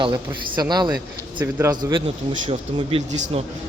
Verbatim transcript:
Але професіонали, це відразу видно, тому що автомобіль дійсно